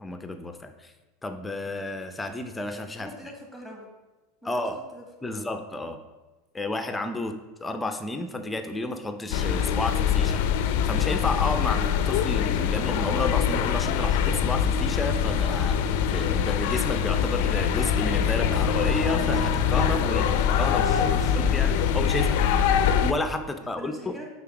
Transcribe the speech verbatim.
هما كده كبار فعلا. طب آه، ساعديني طيب عشان مش عارف. مثلك في الكهرباء. مثلك اه طفل. بالظبط اه. آه، واحد عنده اربع سنين، فانت جاي تقولي له ما تحطش صباعك في الفيشه، فمش هينفع اقعد مع الطفل اللي يبلغ من عمر اربع سنين اقول له عشان انت لو حطيت صباعك في الفيشه فده ده جسمك بيعتبر جزء من الدايره الكهربائيه فهتتكهرب، ولو هتتكهرب الطفل يعني هو مش هيفهم، ولا حتى تبقى قلت له.